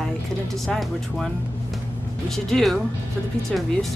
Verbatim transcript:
I couldn't decide which one we should do for the pizza review. So